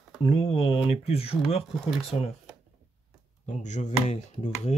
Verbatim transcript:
nous, on est plus joueur que collectionneur. Donc je vais l'ouvrir.